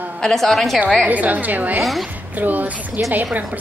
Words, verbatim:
Ada seorang cewek. Ada gitu. seorang cewek. Hmm? Terus dia kayak kurang